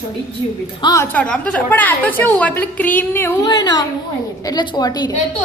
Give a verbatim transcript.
ચોટી ગયું બેટા. હા ચાલો આમ તો પણ આ તો કેવું હોય પેલી ક્રીમ ને એવું હોય ને એટલે ચોટી રહે.